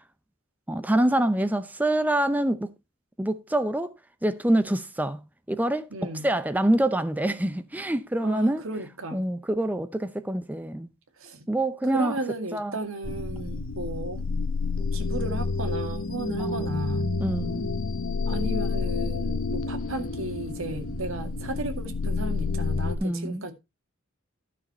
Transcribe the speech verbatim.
어 다른 사람을 위해서 쓰라는 목 목적으로 이제 돈을 줬어. 이거를 음. 없애야 돼. 남겨도 안 돼. 아 그러면은 그러니까. 어 그거를 어떻게 쓸 건지. 뭐 그냥 그러면은 진짜 일단은 뭐 기부를 하거나 후원을 어. 하거나 음. 아니면은 뭐 밥 한 끼 이제 내가 사 드리고 싶은 사람들 있잖아. 나한테 음. 지금까지